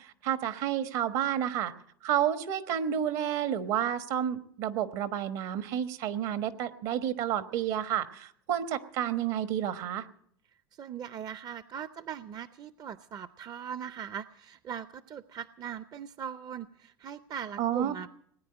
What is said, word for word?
ถ้าจะให้ชาวบ้านนะคะเขาช่วยกันดูแลหรือว่าซ่อมระบบระบายน้ำให้ใช้งานได้ตะได้ดีตลอดปีอะค่ะควรจัดการยังไงดีเหรอคะส่วนใหญ่อะค่ะก็จะแบ่งหน้าที่ตรวจสอบท่อนะคะแล้วก็จุดพักน้ำเป็นโซนให้แต่ละอ๋อกลุ่มอะ